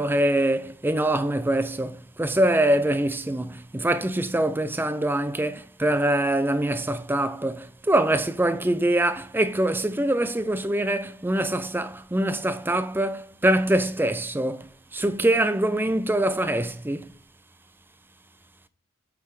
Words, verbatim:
È enorme questo, questo è verissimo. Infatti ci stavo pensando anche per la mia startup. Tu avresti qualche idea? Ecco, se tu dovessi costruire una, una startup per te stesso, su che argomento la faresti?